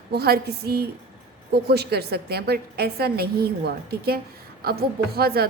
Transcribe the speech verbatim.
वो हर किसी को खुश कर सकते हैं, बट ऐसा नहीं हुआ, ठीक है। अब वो बहुत ज़्यादा